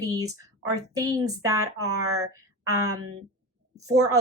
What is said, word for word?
these are things that are um, for a